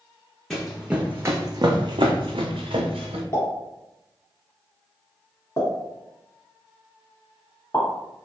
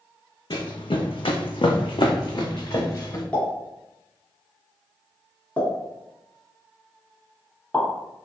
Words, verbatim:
(no speech)